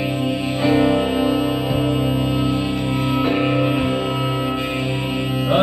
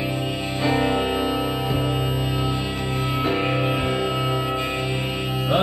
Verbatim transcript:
(no speech)